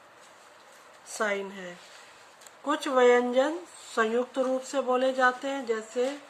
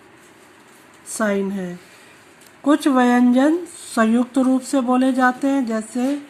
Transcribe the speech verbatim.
Sign है। कुछ व्यंजन संयुक्त रूप से बोले जाते हैं, जैसे